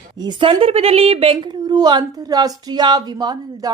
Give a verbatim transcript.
ಈ ಸಂದರ್ಭದಲ್ಲಿ ಬೆಂಗಳೂರು ಅಂತಾರಾಷ್ಟ್ರೀಯ ವಿಮಾನ ನಿಲ್ದಾಣ